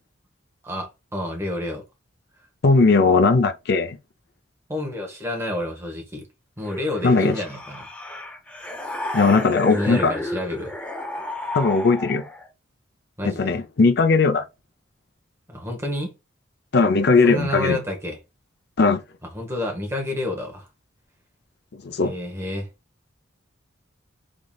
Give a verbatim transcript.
あ、うん、レオレオ。本名なんだっけ？本名知らない俺も正直。もうレオでいいんなんだっけ？じゃないかな。いや、なんかね、お、なんか、気になるから調べる。多分覚えてるよ。マジで。えっとね、見かけレオだ。あ、本当に？うん、見かけレオ、そんな名前だっ見かけレたっけ？オ。うん、あ、本当だ。見かけレオだわ。そうそう。へえ。